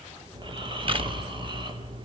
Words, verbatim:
(no speech)